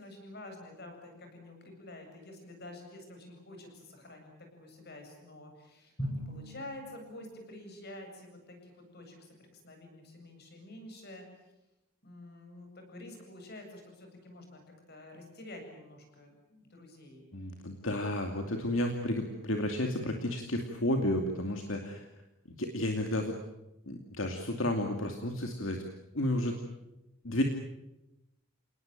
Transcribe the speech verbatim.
Очень важный, да, вот они как они укрепляют. И если даже если очень хочется сохранить такую связь, но не получается в гости приезжать, и вот таких вот точек соприкосновения все меньше и меньше, м, такой риск получается, что все-таки можно как-то растерять немножко друзей. М, в да, вот это у меня пре превращается практически в фобию, потому что я я иногда вот, м, даже с утра могу проснуться и сказать: "Мы уже дверь"